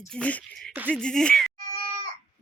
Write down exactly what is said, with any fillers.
Cici cici.